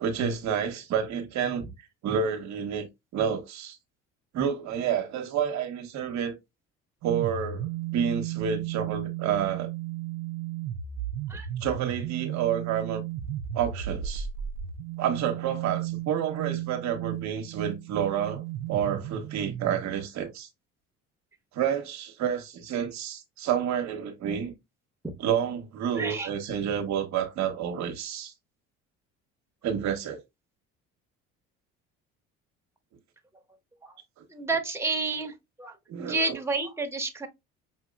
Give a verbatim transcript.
which is nice, but it can blur unique notes. Group, uh, yeah, that's why I reserve it for beans with chocolate, uh, chocolatey or caramel options. I'm sorry, profiles. Pour over is better for beans with floral or fruity characteristics. French press sits somewhere in between. Long brew is enjoyable but not always impressive. That's a good way to describe.